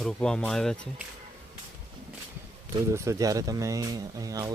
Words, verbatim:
રોપવામાં આવ્યા છે. તો દોસ્તો જ્યારે તમે અહીં આવો